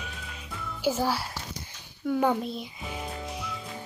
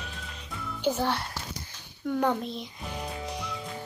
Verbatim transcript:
is a mummy.